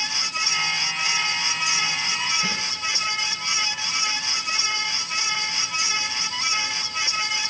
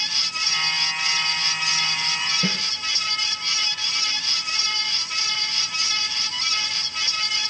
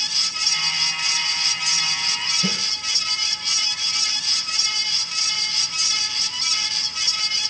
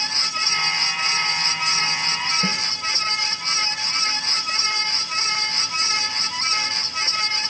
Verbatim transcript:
(no speech)